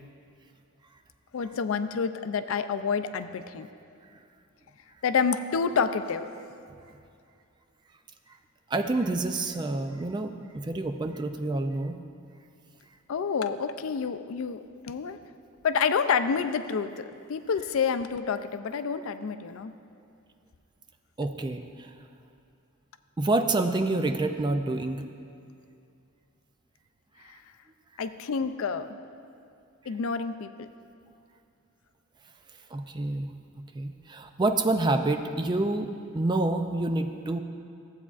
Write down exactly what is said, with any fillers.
What's the one truth that I avoid admitting? That I'm too talkative. I think this is, uh, you know, very open truth we all know. Oh, okay, you you know it? But I don't admit the truth. People say I'm too talkative, but I don't admit, you know. Okay. What's something you regret not doing? I think uh, ignoring people. Okay, okay. What's one habit you know you need to